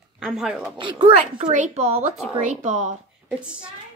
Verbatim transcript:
I'm higher level. Great, great ball. What's a great ball? It's